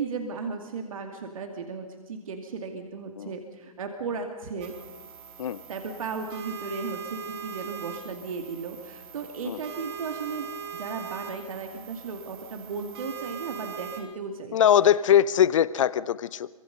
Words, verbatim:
এই যে বা হচ্ছে মাংসটা যেটা হচ্ছে চিকেন সেটা কিন্তু হচ্ছে হুম। আ পোড়াচ্ছে। হুম। তারপর পাউরুটির ভিতরে হচ্ছে কি, কি যেন মসলা দিয়ে দিল। তো হুম। এটা কিন্তু আসলে যারা বানায় তারা কিন্তু আসলে অতটা বলতেও চায় না বা দেখাইতেও চায় না। না ওদের ট্রেড সিক্রেট থাকে তো কিছু।